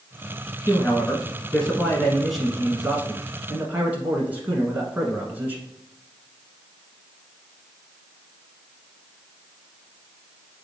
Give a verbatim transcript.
Soon, however, their supply of ammunition became exhausted, and the pirates boarded the schooner without further opposition.